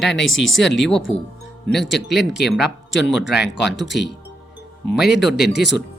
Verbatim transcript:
ได้ในสีเสื้อลิเวอร์พูลเนื่องจากเล่นเกมรับจนหมดแรงก่อนทุกทีไม่ได้โดดเด่นที่สุด